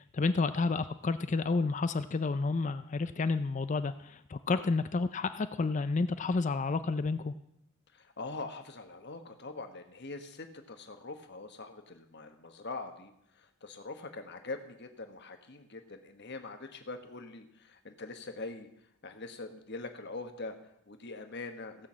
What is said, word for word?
طب أنت وقتها بقى فكّرت كده أول ما حصل كده وإن هُم عرفت يعني الموضوع ده، فكّرت إنّك تاخد حقّك والّا إن أنت تحافظ على العلاقة اللي بينكم؟ آه، أحافظ على العلاقة طبعًا، لإن هي السِت تصرُّفها صاحبة الم المزرعة دي، تصرُّفها كان عجبني جدًا وحكيم جدًا، إن هي ما عادتش بقى تقول لي: "أنت لسه جاي، إحنا لسه مدّيين لك العُهدة ودي أمانة."